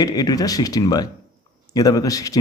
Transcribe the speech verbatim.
eight, eight is sixteen by. ये तब एक sixteen